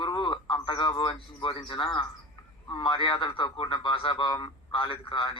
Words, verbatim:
గురువు అంతగా బోధించిన మర్యాదలతో కూడిన భాషాభావం రాలేదు కానీ